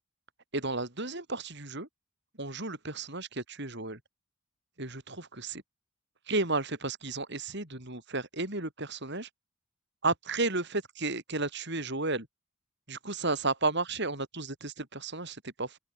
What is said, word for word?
Et dans la deuxième partie du jeu, on joue le personnage qui a tué Joël. Et je trouve que c'est très mal fait parce qu'ils ont essayé de nous faire aimer le personnage après le fait qu'e- qu'elle a tué Joël. Du coup, ça, ça a pas marché. On a tous détesté le personnage, c'était pas fou.